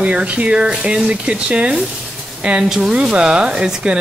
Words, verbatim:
We are here in the kitchen, and Dhruva is going to